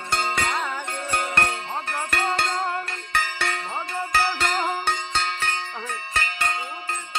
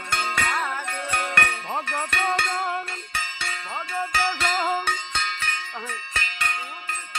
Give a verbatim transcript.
(no speech)